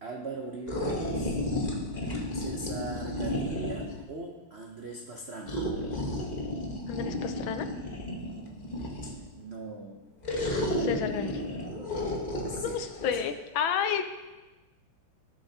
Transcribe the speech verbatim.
Álvaro Uribe César Gaviria o Andrés Pastrana. ¿Andrés Pastrana? No. César Gaviria. No sé. ¡Ay!